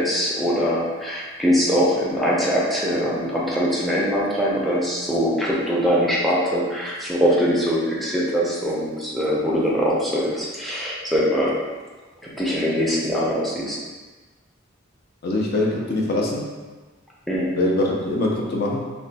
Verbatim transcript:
Oder gehst du auch in Einzelaktien am traditionellen Markt rein oder ist so Krypto deine Sparte, worauf du dich so fixiert hast und äh, wo du dann auch so jetzt, sag mal, für dich in den nächsten Jahren aussiehst? Also ich werde Krypto nie verlassen. Mhm. Ich werde immer Krypto machen.